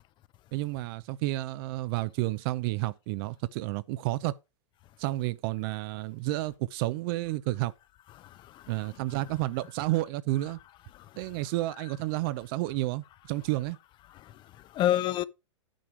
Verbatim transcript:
Thế nhưng mà sau khi ờ, vào trường xong thì học thì nó thật sự là nó cũng khó thật. Xong thì còn là giữa cuộc sống với việc học, à, tham gia các hoạt động xã hội các thứ nữa. Thế ngày xưa anh có tham gia hoạt động xã hội nhiều không trong trường ấy? Ờ,